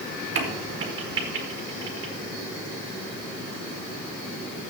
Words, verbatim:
(no speech)